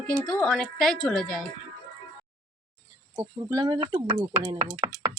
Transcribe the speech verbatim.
কিন্তু অনেকটাই চলে যায়। কর্পূরগুলো আমি একটু গুঁড়ো করে নেব।